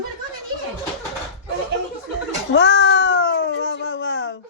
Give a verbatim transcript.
Wow! Wow, wow, wow.